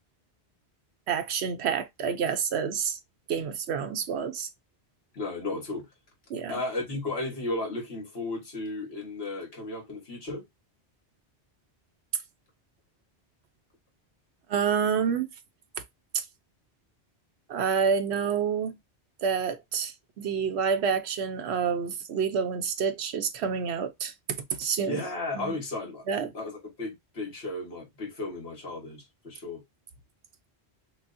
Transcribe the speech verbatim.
action-packed, I guess, as Game of Thrones was. No, not at all. Yeah. Uh, have you got anything you're like looking forward to in the coming up in the future? Um, I know that the live action of Lilo and Stitch is coming out soon. Yeah, I'm excited about that. That was like a big, big show, my big film in my childhood for sure.